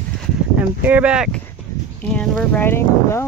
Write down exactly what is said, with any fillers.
I'm bareback and we're riding alone.